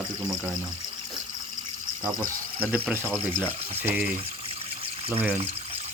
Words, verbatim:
Sabi ko magkano. Tapos na-depress ako bigla kasi alam mo yun,